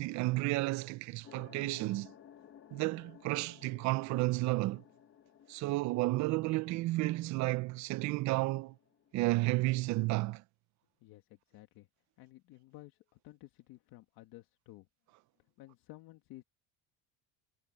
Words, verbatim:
the unrealistic expectations that crush the confidence level. So, vulnerability feels like setting down a heavy setback. Yes, exactly. And it invites authenticity from others too. When someone sees